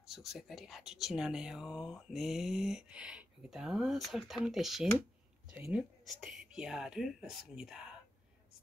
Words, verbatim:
속 색깔이 아주 진하네요. 네, 여기다 설탕 대신 저희는 스테비아를 넣습니다.